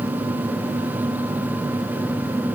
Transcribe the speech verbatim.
(no speech)